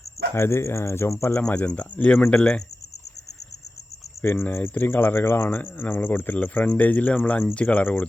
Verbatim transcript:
അതായത് ചുവപ്പല്ല magenta Leo മിൻ്റല്ലേ. പിന്നെ ഇത്രയും കളറുകളാണ് നമ്മൾ കൊടുത്തിട്ടുള്ളത്. ഫ്രണ്ടേജിൽ നമ്മൾ അഞ്ച് കളർ കൊടുത്തിട്ടുണ്ട്.